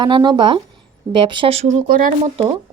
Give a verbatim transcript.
বানানো বা ব্যবসা শুরু করার মতো